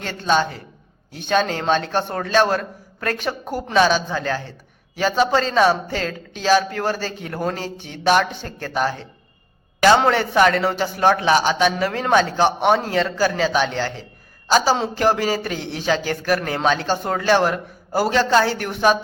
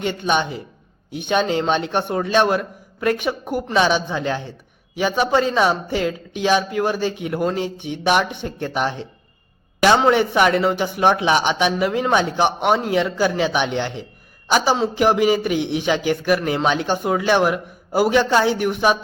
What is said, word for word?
घेतला आहे. ईशाने मालिका सोडल्यावर प्रेक्षक खूप नाराज झाले आहेत. याचा परिणाम थेट टी आर पी वर देखील होण्याची दाट शक्यता आहे. त्यामुळे साडेनऊच्या स्लॉटला आता नवीन मालिका ऑन एअर करण्यात आली आहे. आता मुख्य अभिनेत्री ईशा केसकरने मालिका सोडल्यावर अवघ्या काही दिवसात